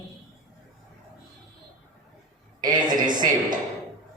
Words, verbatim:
is received.